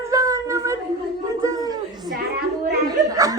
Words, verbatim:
Saan naman?